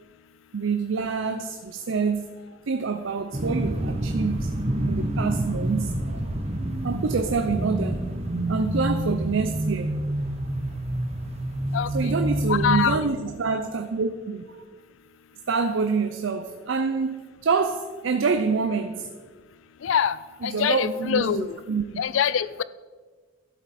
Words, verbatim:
relax, reset, think about what you've achieved in the past months, and put yourself in order and plan for the next year. So you don't Okay. need to you don't need to start calculating, start bothering yourself, and just enjoy the moment Yeah. with your Enjoy loved the ones. flow. Enjoy the